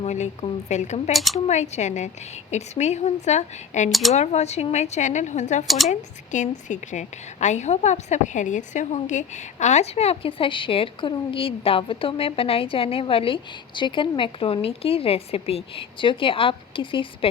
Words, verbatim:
Assalamualaikum, welcome back to my channel. It's me Hunza and you are watching my channel Hunza Food and Skin Secret. I hope आप सब खैरियत से होंगे। आज मैं आपके साथ शेयर करूंगी दावतों में बनाई जाने वाली चिकन मैक्रोनी की रेसिपी, जो कि आप किसी